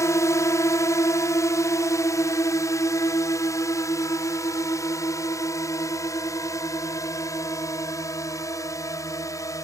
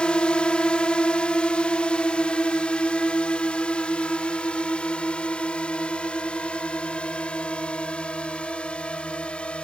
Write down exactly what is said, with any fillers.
(no speech)